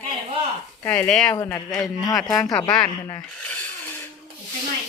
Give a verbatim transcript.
ใกล้แล้วคนน่ะหอดทางเข้าบ้านคนน่ะ